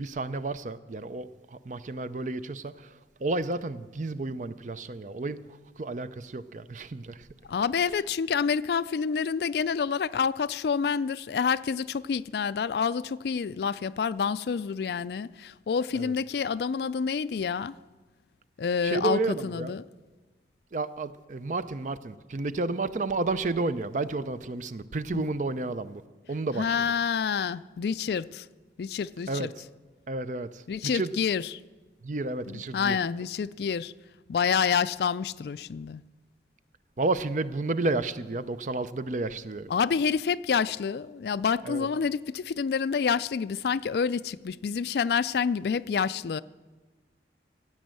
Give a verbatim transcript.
bir sahne varsa, yani o mahkemeler böyle geçiyorsa olay zaten diz boyu manipülasyon ya. Olayın hukukla alakası yok yani filmde. Abi evet, çünkü Amerikan filmlerinde genel olarak avukat şovmendir. Herkesi çok iyi ikna eder. Ağzı çok iyi laf yapar. Dansözdür yani. O filmdeki evet. adamın adı neydi ya? Ee, avukatın adı. Ya, ya Martin Martin. Filmdeki adı Martin ama adam şeyde oynuyor. Belki oradan hatırlamışsındır. Pretty Woman'da oynayan adam bu. Onun da başlıyor. Ha, Richard. Richard, Richard. Evet, evet. evet. Richard, Richard Gere. Gere evet, Richard Gere. Aynen, Richard Gere. Bayağı yaşlanmıştır o şimdi. Valla filmde bunda bile yaşlıydı ya. doksan altıda bile yaşlıydı. Abi herif hep yaşlı. Ya baktığın evet. zaman herif bütün filmlerinde yaşlı gibi. Sanki öyle çıkmış. Bizim Şener Şen gibi hep yaşlı.